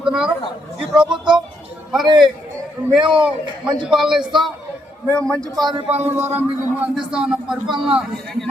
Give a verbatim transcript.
ఈ ప్రభుత్వం మరి మేము మంచి పాలన ఇస్తాం, మేము మంచి పరిపాలన ద్వారా మీకు అందిస్తా ఉన్న పరిపాలన